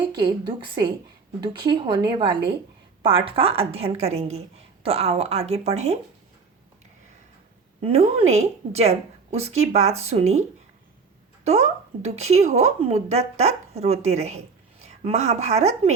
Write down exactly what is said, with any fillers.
के दुख से दुखी होने वाले पाठ का अध्ययन करेंगे। तो आओ आगे पढ़ें। नूह ने जब उसकी बात सुनी तो दुखी हो मुद्दत तक रोते रहे। महाभारत में